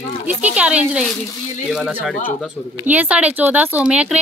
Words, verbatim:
इसकी क्या रेंज रहेगी? ये वाला साढ़े चौदह सौ रुपए, ये साढ़े चौदह सौ में